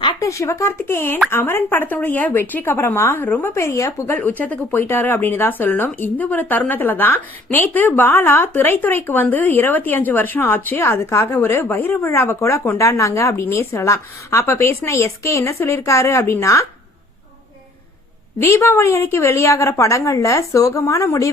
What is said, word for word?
Actor Sivakarthikeyan Amaran படத்தினுடைய வெற்றிக்கு அப்புறமா ரொம்ப பெரிய புகழ் உச்சத்துக்கு போயிட்டாரு அப்படின்னு தான் சொல்லணும். இந்த ஒரு தருணத்துலதான் நேத்து பாலா திரைத்துறைக்கு வந்து இருபத்தி அஞ்சு வருஷம் ஆச்சு, அதுக்காக ஒரு வைர விழாவை கூட கொண்டாடினாங்க அப்படின்னே சொல்லலாம். அப்ப பேசின எஸ்கே என்ன சொல்லிருக்காரு அப்படின்னா, தீபாவளி அன்னைக்கு வெளியாகிற படங்கள்ல சோகமான முடிவு